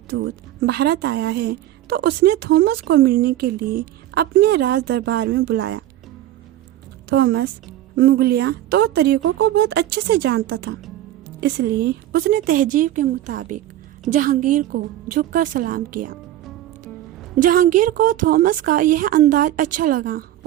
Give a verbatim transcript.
दूत भारत आया है तो उसने थॉमस को मिलने के लिए अपने राज दरबार में बुलाया। थॉमस मुगलिया तौर तरीकों को बहुत अच्छे से जानता था, इसलिए उसने तहजीब के मुताबिक जहांगीर को झुककर सलाम किया। जहांगीर को थॉमस का यह अंदाज अच्छा लगा